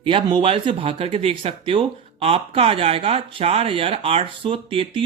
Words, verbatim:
ये आप मोबाइल से भाग करके देख सकते हो। आपका आ जाएगा चार हजार आठ सौ तैतीस